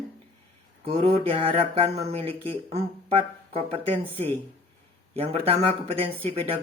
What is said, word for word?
Guru diharapkan memiliki empat kompetensi. Yang pertama, kompetensi pedagogi.